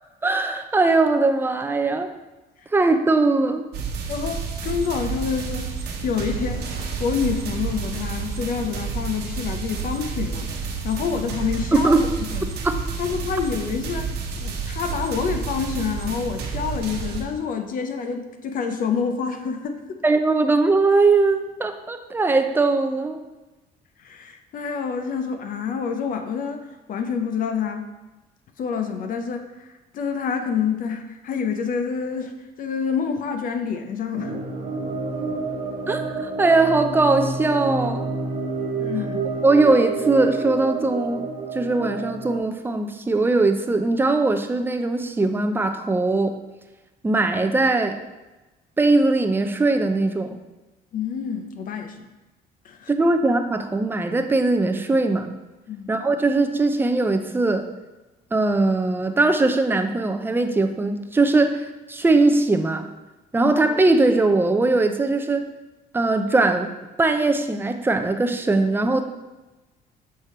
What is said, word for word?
哎呀，我的妈呀，太逗了！然后更搞笑的是，有一天我女朋友和她睡觉的时候，她放个屁把自己放醒了，然后我在旁边笑了一声，但是她以为是她把我给放醒了，然后我笑了一声，但是我接下来就就开始说梦话。哎呀，我的妈呀，太逗了！哎呀，我就想说啊，我说完，我说完全不知道她做了什么，但是就是她可能她还以为这这个这个梦话居然连上了。哎呀，好搞笑哦！嗯，我有一次说到做梦，就是晚上做梦放屁。我有一次，你知道我是那种喜欢把头埋在被子里面睡的那种，嗯，我爸也是。就是我喜欢把头埋在被子里面睡嘛。然后就是之前有一次，呃，当时是男朋友还没结婚，就是睡一起嘛。然后他背对着我，我有一次就是呃转半夜醒来转了个身，然后